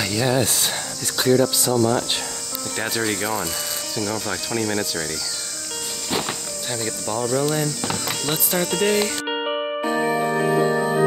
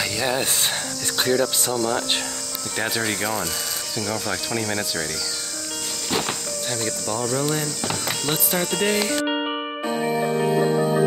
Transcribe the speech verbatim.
Yes, it's cleared up so much. Like Dad's already going. He's been going for like twenty minutes already. Time to get the ball rolling. Let's start the day.